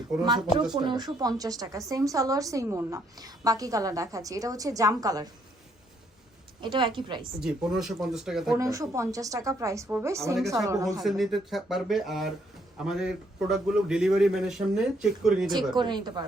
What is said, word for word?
মাত্র পনেরোশো পঞ্চাশ টাকা। সেম সালোয়ার সেম ওড়না। বাকি কালার দেখাচ্ছি, এটা হচ্ছে জাম কালার, এটাও একই প্রাইস জি পনেরোশো পঞ্চাশ টাকা। পনেরোশো পঞ্চাশ টাকা প্রাইস পড়বে। সেম সালোয়ার হোলসেল নিতে পারবে, আর আমাদের প্রোডাক্টগুলো ডেলিভারি ম্যানের সামনে চেক করে নিতে পারবে চেক করে নিতে পারবে